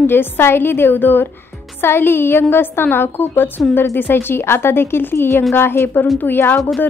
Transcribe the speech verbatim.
म्हणजे सायली देवधर। सायली यंग असताना खूपच सुंदर दिसायची, आता देखील ती यंग आहे, परंतु या अगोदर